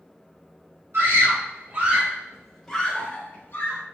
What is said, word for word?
(no speech)